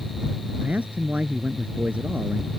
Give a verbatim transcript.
I asked him why he went with boys at all, and